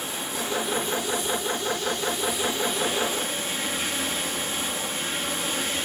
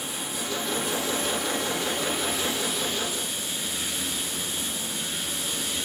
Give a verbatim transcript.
(no speech)